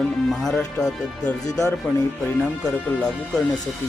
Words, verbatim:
महाराष्ट्रात दर्जेदारपणे परिणामकारक लागू करण्यासाठी